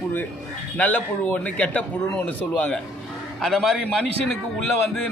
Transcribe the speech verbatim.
புழு நல்ல புழு ஒன்று கெட்ட புழுன்னு ஒன்று சொல்லுவாங்க. அதை மாதிரி மனுஷனுக்கு உள்ளே வந்து